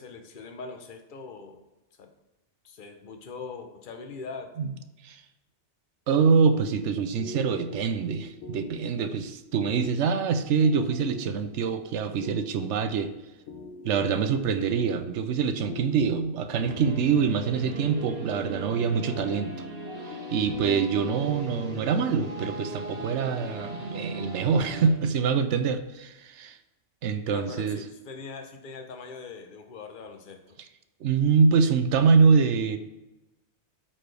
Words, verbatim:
selección en baloncesto, o sea, sé mucho, mucha habilidad. Oh, pues si te soy sincero, depende, depende. Pues tú me dices, ah, es que yo fui selección Antioquia, fui selección Valle. La verdad me sorprendería. Yo fui selección Quindío. Acá en el Quindío y más en ese tiempo, la verdad no había mucho talento. Y pues yo no, no, no era malo, pero pues tampoco era eh, el mejor, así me hago entender. Ah, pero sí, Entonces, sí tenía, sí tenía el tamaño de, de un jugador de baloncesto. mm, pues un tamaño de